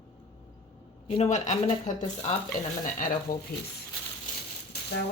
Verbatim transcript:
You know what? I'm going to cut this up and I'm going to add a whole piece.